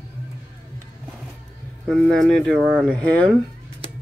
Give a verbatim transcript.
And then you do on him.